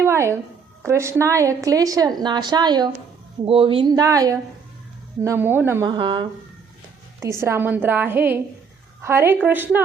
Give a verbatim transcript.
वासुदेवाय कृष्णाय क्लेशनाशाय गोविंदाय नमो नमः। तिसरा मंत्र आहे हरे कृष्ण